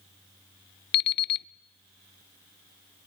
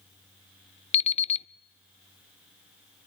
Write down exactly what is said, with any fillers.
(no speech)